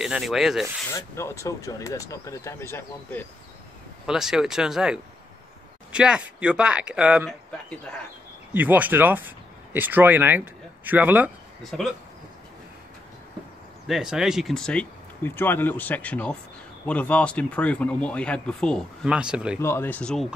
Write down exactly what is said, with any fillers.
in any way, is it? No, not at all, Johnny. That's not going to damage that one bit. Well, let's see how it turns out. Jeff, you're back. Um, yeah, back in the hat. You've washed it off. It's drying out. Yeah. Should we have a look? Let's have a look. There, so as you can see, we've dried a little section off. What a vast improvement on what we had before. Massively. A lot of this is all